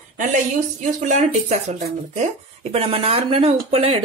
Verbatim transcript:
நல்ல யூஸ் யூஸ்ஃபுல்லான டிப்ஸா சொல்றேன் உங்களுக்கு. இப்ப நம்ம நார்மலான உப்பெல்லாம்